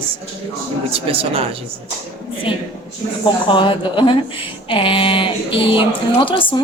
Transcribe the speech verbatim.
e muitos personagens. Sim, eu concordo. É, e um outro assunto